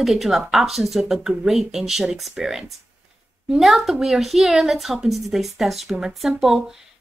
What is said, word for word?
navigate your life options to have a great insured experience. Now that we are here, let's hop into today's test. Pretty much simple.